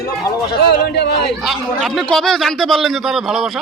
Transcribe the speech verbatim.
আপনি কবে জানতে পারলেন যে তার ভালোবাসা?